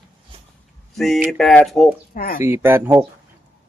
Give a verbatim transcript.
สี่แปดหก ค่ะ สี่แปดหก